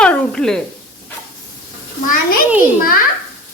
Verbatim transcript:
আর উঠলে মানে কি মা?